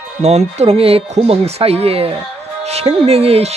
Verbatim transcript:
논두렁의 구멍 사이에 생명의